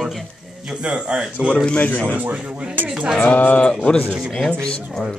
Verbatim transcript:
Yo, no, all right. So what are we measuring? Uh, what is this? Amps? Or